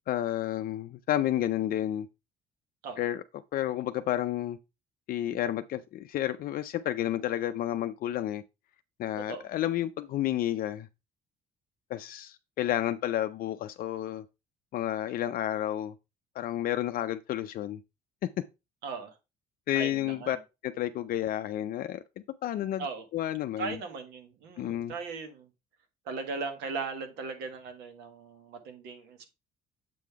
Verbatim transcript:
Um, sa'min gano'n din. Opo. Per pero kumbaga parang si ermat kasi si er siyempre gano'n naman talaga mga magulang, eh, na Totoo. alam mo yung 'pag humingi ka ta's kailangan pala bukas o mga ilang araw, parang meron na kaagad solusyon. Oo. So, yun Ayun yung parang naman. tina-try ko gayahin na kahit papaano Oo. nagagawa Kaya naman. naman yun, mm, Mm. kaya yun. Talaga lang kailangan lang talaga ng ano, eh, ng matinding ins